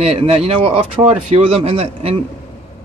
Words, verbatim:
And that, you know what, I've tried a few of them and, that, and